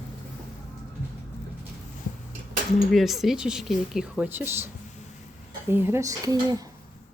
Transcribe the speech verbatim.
Набір свічечки, які хочеш. Іграшки є.